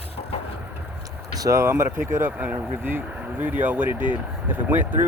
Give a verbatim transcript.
So I'm gonna pick it up and review the video what it did. If it went through,